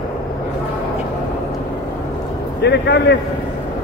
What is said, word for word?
¿Tiene cables?